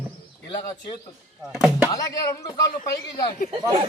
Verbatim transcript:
ఇలాగా చేతులు అలాగే రెండు కాళ్ళు పైకి